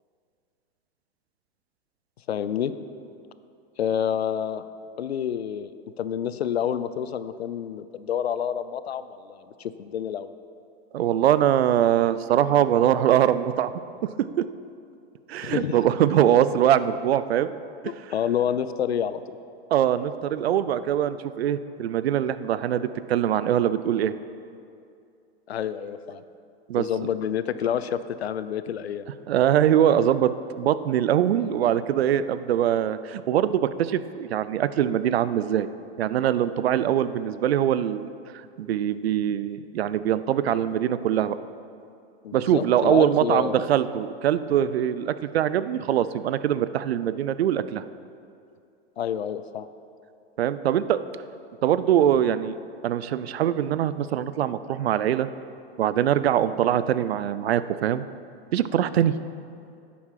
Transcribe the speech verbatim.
فاهمني؟ آآ قُل لي أنت من الناس اللي أول ما توصل مكان بتدوّر على أقرب مطعم والّا بتشوف الدنيا الأول؟ والله أنا الصراحة بادوّر على أقرب مطعم. بابقى بابقى واصل واقع من الجوع فاهم؟ آه، اللي هو نفطر إيه على طول. آه، نفطر الأول بعد كده بقى نشوف إيه، المدينة اللي إحنا رايحينها دي بتتكلم عن إيه والّا بتقول إيه. أيوه، أيوه فاهمك. بس. تضبّط دنيتك الأول عشان تعرف تتعامل بقية الأيام. أيوه، أضبّط بطني الأول وبعد كده إيه، أبدأ بقى وبرضه باكتشف يعني أكل المدينة عامل إزاي، يعني أنا الانطباع الأول بالنسبة لي هو ال بي بي يعني بينطبق على المدينة كلّها بقى. باشوف لو بالضبط، أول الأكل مطعم دخلته كلت الأكل فيه عجبني خلاص يبقى أنا كده مرتاح للمدينة دي ولأكلها. أيوه، أيوه فاهمك. فاهم؟ طب أنت أنت برضه يعني أنا مش مش حابب إن أنا مثلًا أطلع مطروح مع العيلة وبعدين أرجع أقوم طالعها تاني مع معاكم فاهم؟ ما فيش اقتراح تاني؟